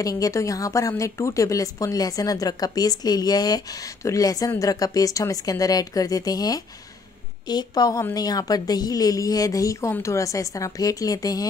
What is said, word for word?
करेंगे। तो यहाँ पर हमने टू टेबल स्पून लहसुन अदरक का पेस्ट ले लिया है, तो लहसुन अदरक का पेस्ट हम इसके अंदर ऐड कर देते हैं। एक पाव हमने यहाँ पर दही ले ली है, दही को हम थोड़ा सा इस तरह फेंट लेते हैं।